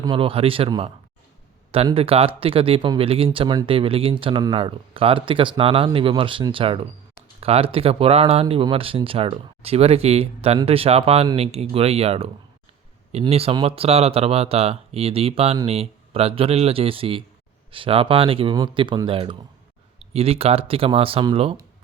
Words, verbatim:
సినిమాలో హరిశర్మ తండ్రి కార్తీక దీపం వెలిగించమంటే వెలిగించనన్నాడు. కార్తీక స్నానాన్ని విమర్శించాడు. కార్తీక పురాణాన్ని విమర్శించాడు. చివరికి తండ్రి శాపానికి గురయ్యాడు. ఇన్ని సంవత్సరాల తర్వాత ఈ దీపాన్ని ప్రజ్వలిల్ల చేసి శాపానికి విముక్తి పొందాడు. ఇది కార్తీక మాసంలో